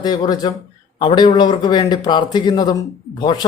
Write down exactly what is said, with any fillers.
ത്തെക്കുറിച്ചും അവിടെയുള്ളവർക്ക് വേണ്ടി പ്രാർത്ഥിക്കുന്നതും ഭോഷ